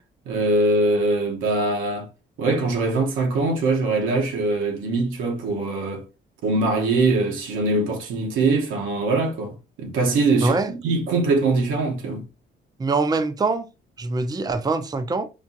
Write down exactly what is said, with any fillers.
Euh, bah, ouais, quand j'aurai vingt-cinq ans, tu vois, j'aurai l'âge euh, limite, tu vois, pour, euh, pour me marier euh, si j'en ai l'opportunité. Enfin, voilà, quoi. Passer sur une Ouais, vie complètement différente, tu vois. mais en même temps, je me dis, à vingt-cinq ans,